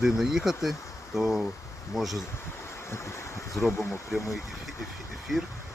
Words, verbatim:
годину їхати, то може зробимо прямий ефір.